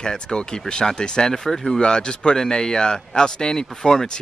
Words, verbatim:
Cats goalkeeper Shante Sandiford, who uh, just put in a uh, outstanding performance